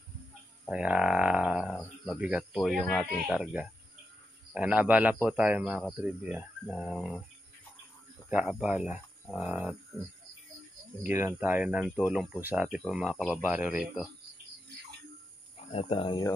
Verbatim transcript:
Kaya mabigat po yung ating karga. Kaya naabala po tayo mga katribya ng pagkaabala at hinggilan tayo ng tulong po sa ating mga kababaryo rito. Ito,